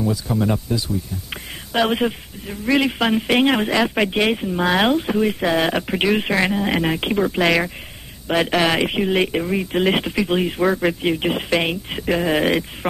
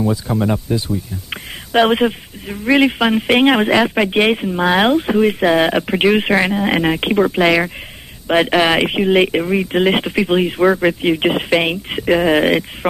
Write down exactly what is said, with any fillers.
What's coming up this weekend? Well, it was, a, it was a really fun thing. I was asked by Jason Miles, who is a, a producer and a, and a keyboard player. But uh, if you la- read the list of people he's worked with, you just faint. Uh, it's from